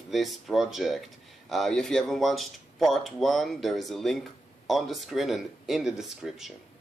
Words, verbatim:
this project. Uh, if you haven't watched part one, there is a link on the screen and in the description.